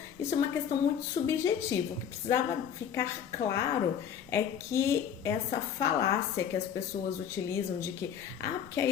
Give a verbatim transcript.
Isso é uma questão muito subjetiva. O que precisava ficar claro é que essa falácia que as pessoas utilizam de que, ah, porque aí